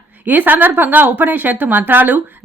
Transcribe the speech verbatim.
ఈ సందర్భంగా ఉపనిషత్తు మంత్రాలు